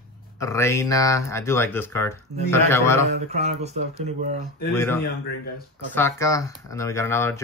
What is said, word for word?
Reina. I do like this card. The, uh, the Chronicle stuff, Kun Aguero. It we is neon green, guys. Okay. Saka. And then we got another